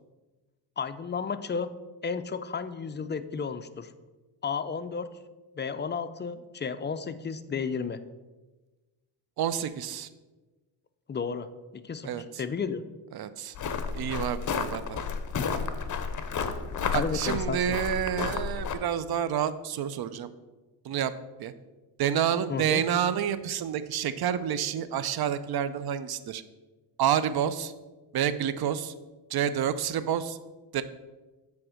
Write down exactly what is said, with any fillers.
Aydınlanma çağı en çok hangi yüzyılda etkili olmuştur? A on dört, B on altı, C on sekiz, D yirmi. on sekiz. Doğru. iki sıfır. Evet. Tebrik ediyorum. Evet. İyiyim abi. Ben şimdi biraz daha rahat bir soru soracağım. Bunu yap diye. D N A'nın D N A'nın yapısındaki şeker bileşiği aşağıdakilerden hangisidir? A riboz, B glikoz, C deoksiriboz, D